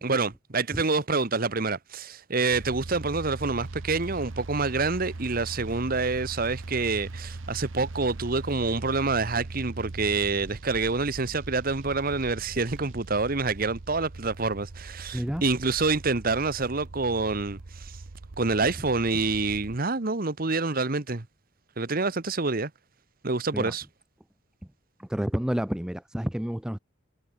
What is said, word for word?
Bueno, ahí te tengo dos preguntas. La primera, eh, ¿te gusta de pronto un teléfono más pequeño, un poco más grande? Y la segunda es, sabes que hace poco tuve como un problema de hacking porque descargué una licencia pirata de un programa de la universidad en el computador y me hackearon todas las plataformas. Mira, Incluso intentaron hacerlo con, con el iPhone y nada, no, no pudieron realmente. Pero tenía bastante seguridad. Me gusta por mira, eso. te respondo la primera. ¿Sabes qué me gustan los